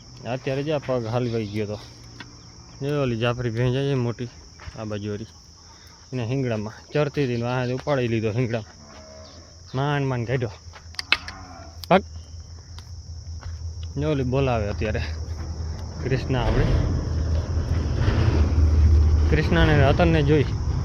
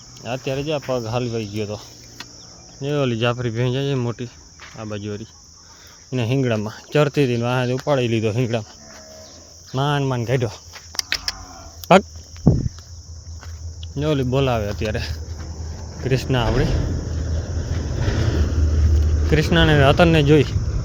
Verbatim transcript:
અત્યારે જ આ પગ હલવાઈ ગયો તો એ ઓલી જાફરી ભેં જાય છે મોટી આ બાજુવાળી એને હિંગડામાં ચરતી હતી વાહ ઉપાડી લીધો હિંગડામાં માન માન કાઢ્યો પગ ને ઓલી બોલાવે અત્યારે કૃષ્ણા આપણે કૃષ્ણાને હતનને જોઈ